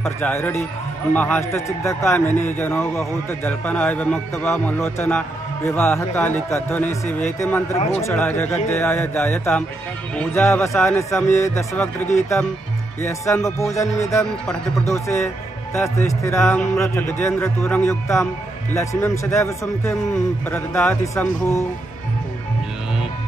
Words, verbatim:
प्रचारडी महाष्टसिद्धकामिनी जनोबहूत जल्पना विमुक्तवा मुलोचना विवाह काली कथोनि शिवेति मंत्रभूषण जगत्यय जायताम पूजावसान समये दशवक्त्र गीतम यशंब पूजनमिदं पठति प्रदोषे तस्य स्थिरां रथ गजेन्द्र तुरंग युक्तां लक्ष्मीं सदैव सुमतिं प्रददाति शंभु।